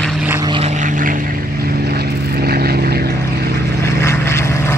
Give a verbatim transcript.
(no speech)